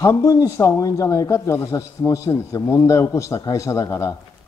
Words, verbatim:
半分にした方がいいんじゃないかって私は質問してるんですよ。問題を起こした会社だから。